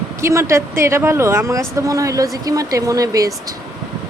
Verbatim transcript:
কিমাটাতে এটা ভালো, আমার কাছে তো মনে হইলো যে কিমাটাই মনে হয় বেস্ট।